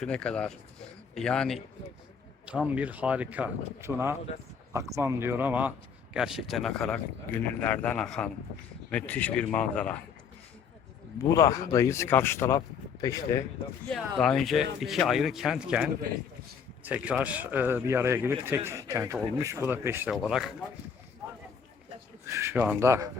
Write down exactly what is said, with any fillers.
ne kadar. Yani tam bir harika. Tuna akmam diyor ama gerçekten akarak gönüllerden akan müthiş bir manzara. Buradayız. Karşı taraf Peşte. Daha önce iki ayrı kentken tekrar e, bir araya gelip tek kent olmuş. Bu da Peşte olarak şu anda